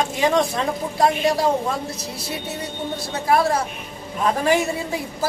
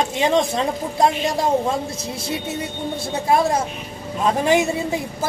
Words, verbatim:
ಏನೋ ಸಣ್ಣ ಪುಟ್ಟ ಅಂಗಡಿ ಅದಾವ, ಒಂದು ಸಿ ಸಿ ಟಿ ವಿ ಕುಂದ್ರಿಸ್ಬೇಕಾದ್ರೆ ಹದಿನೈದರಿಂದ ಇಪ್ಪತ್ತು